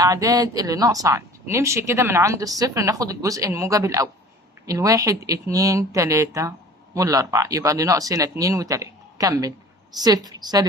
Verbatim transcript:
الأعداد اللي ناقصة عندي. نمشي كده من عند الصفر ناخد الجزء الموجب الأول، الواحد اتنين تلاتة والأربعة، يبقى اللي ناقص هنا اتنين وتلاتة. كمل صفر سالب